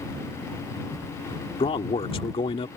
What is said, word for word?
Wrong works. We're going up